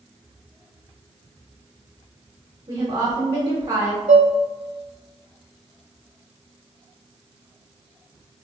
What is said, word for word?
We have often been deprived